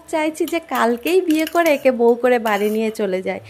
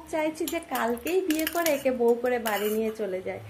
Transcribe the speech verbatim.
চাইছি যে কালকেই বিয়ে করে একে বউ করে বাড়ি নিয়ে চলে যায়।